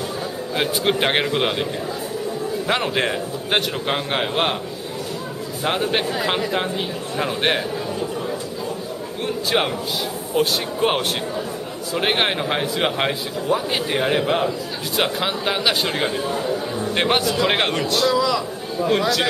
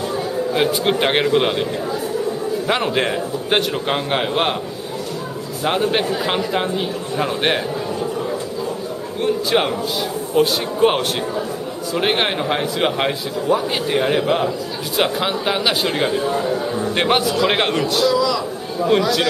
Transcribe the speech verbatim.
作ってあげることができる。なので僕たちの考えはなるべく簡単になので、うんちはうんち、おしっこはおしっこ、それ以外の排水は排水と分けてやれば実は簡単な処理ができる。でまずこれがうんち、うんちの